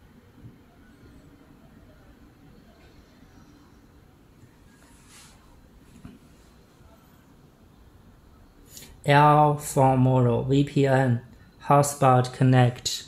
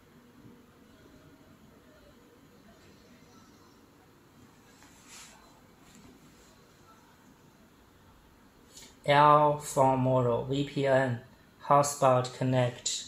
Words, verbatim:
L from V P N Hotspot Connect.